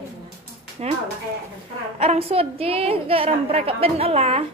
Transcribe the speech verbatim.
Orang suốt chứ gak ramprek ben Allah